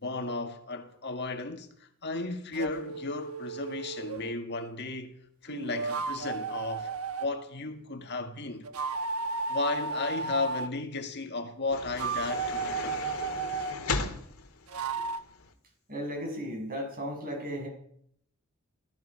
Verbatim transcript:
born of ad- avoidance. I fear your preservation may one day feel like a prison of what you could have been, while I have a legacy of what I dared to become. A legacy, that sounds like a